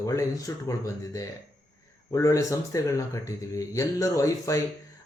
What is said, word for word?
ಒಳ್ಳೆ ಇನ್ಸ್ಟಿಟ್ಯೂಟ್ಗಳು ಬಂದಿದೆ, ಒಳ್ಳೊಳ್ಳೆ ಸಂಸ್ಥೆಗಳನ್ನ ಕಟ್ಟಿದ್ದೀವಿ, ಎಲ್ಲರೂ ಐಫೈ